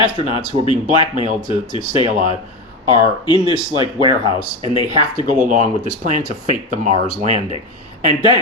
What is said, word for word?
astronauts who are being blackmailed to, to stay alive are in this like warehouse, and they have to go along with this plan to fake the Mars landing. And then